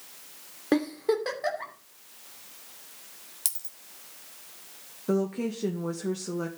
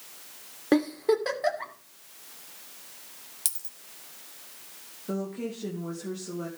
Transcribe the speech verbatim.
The location was her select.